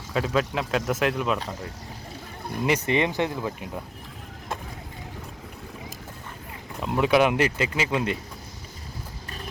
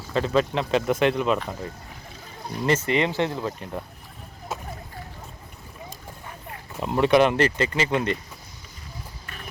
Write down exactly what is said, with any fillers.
ఒకటి పట్టిన పెద్ద సైజులు పడుతుంటాయి, అన్నీ సేమ్ సైజులు పట్టిండ్రా. తమ్ముడు కాడ ఉంది, టెక్నిక్ ఉంది.